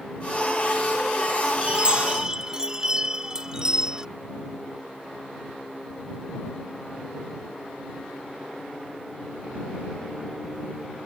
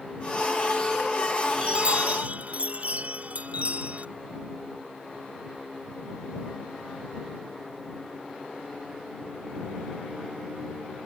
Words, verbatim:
(no speech)